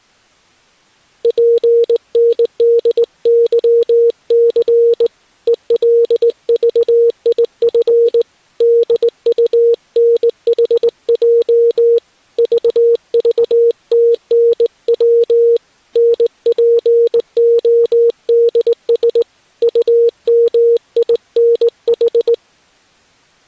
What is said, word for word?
(no speech)